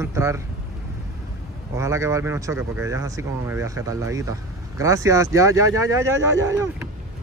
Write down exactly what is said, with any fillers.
entrar. Ojalá que Barbie no choque porque ella es así como media jetardadita. Gracias, ya, ya, ya, ya, ya, ya, ya, ya.